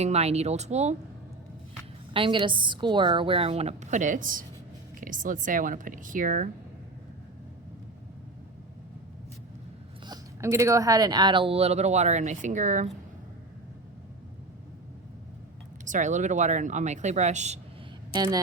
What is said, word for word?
my needle tool, I'm gonna score where I wanna put it. Okay, so let's say I wanna put it here. I'm gonna go ahead and add a little bit of water in my finger. Sorry, a little bit of water in, on my clay brush. And then